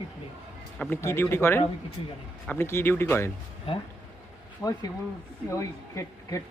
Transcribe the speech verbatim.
আপনি কি ডিউটি করেন? আপনি কি ডিউটি করেন? হ্যাঁ ওই ওই